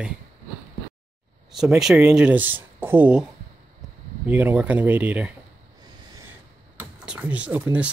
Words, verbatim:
So make sure your engine is cool when you're going to work on the radiator. So we just open this